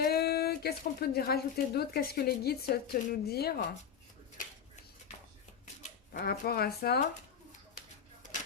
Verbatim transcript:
Euh, Qu'est-ce qu'on peut dire, rajouter d'autre? Qu'est-ce que les guides souhaitent nous dire par rapport à ça?